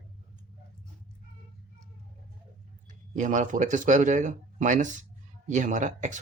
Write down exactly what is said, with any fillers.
ये हमारा four x square हो जाएगा माइनस ये हमारा एक्स